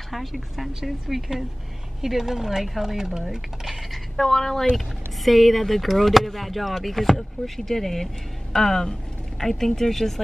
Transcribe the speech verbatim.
lash extensions because he doesn't like how they look. I don't want to like say that the girl did a bad job because of course she didn't. Um, I think there's just like